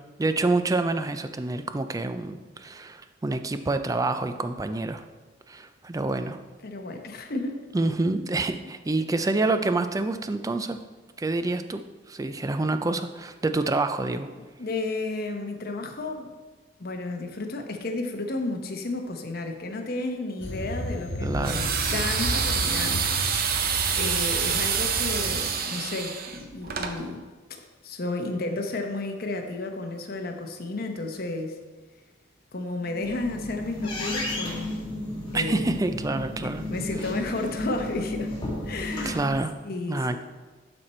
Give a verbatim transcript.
Yo he hecho mucho de menos eso, tener como que un, un equipo de trabajo y compañeros. Pero bueno. Pero bueno. Uh-huh. ¿Y qué sería lo que más te gusta entonces? ¿Qué dirías tú? Si dijeras una cosa de tu trabajo, digo. De mi trabajo, bueno, disfruto, es que disfruto muchísimo cocinar, es que no tienes ni idea de lo que claro. me encanta cocinar. Eh, es algo que, no sé, soy, intento ser muy creativa con eso de la cocina, entonces, como me dejan hacer mis locuras, pues, claro, claro. Me siento mejor todavía. Claro. Y, ah,